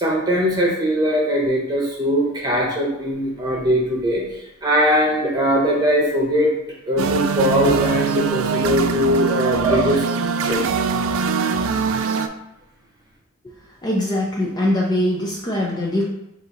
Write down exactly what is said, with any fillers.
Sometimes I feel like I get uh, so catch up in uh, day to day, and uh, that I forget uh, to pause and to consider to uh, biggest picture. Exactly, and the way he described the